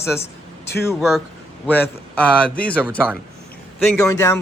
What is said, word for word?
process to work with uh, these over time. Then going down